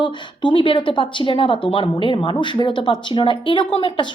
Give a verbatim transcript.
তুমি বেরোতে পারছিলে না বা তোমার মনের মানুষ বেরোতে পারছিল না, এরকম একটা